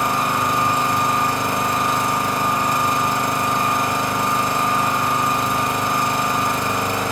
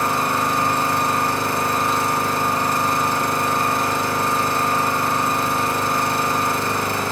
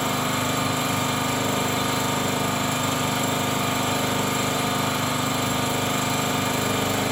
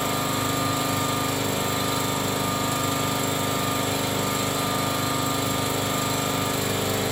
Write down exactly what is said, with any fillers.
(no speech)